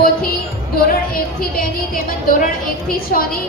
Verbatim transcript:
ધોરણ એક થી બે ની તેમજ ધોરણ એક થી છ ની